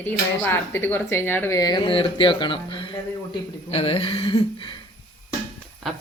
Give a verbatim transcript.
നമ്മൾ വാർത്തിട്ട് കുറച്ച് കഴിഞ്ഞാൽ വേഗം നിർത്തി വെക്കണം. അതെ.